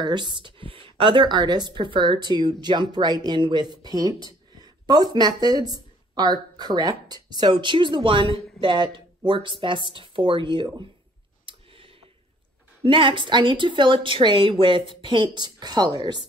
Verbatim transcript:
first. Other artists prefer to jump right in with paint. Both methods are correct, so choose the one that works best for you. Next, I need to fill a tray with paint colors.